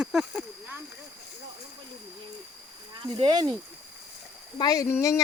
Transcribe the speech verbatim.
นี่เด้นี่ใบนี่